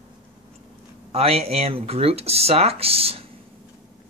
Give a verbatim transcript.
I Am Groot socks.